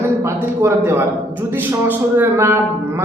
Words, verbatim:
বাতিল করে দেওয়ার, যদি সরাসরি না